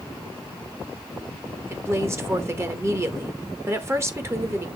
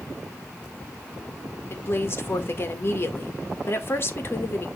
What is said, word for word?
It blazed forth again immediately, but at first between the